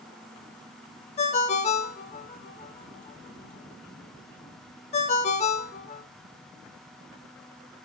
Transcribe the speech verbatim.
(no speech)